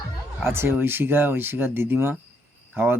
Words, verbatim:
আছে ঐশিকা ঐশিকার দিদিমা খাওয়া